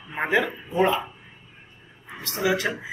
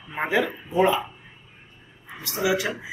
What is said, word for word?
মাদের ঘোড়া। বুঝতে পেরেছেন?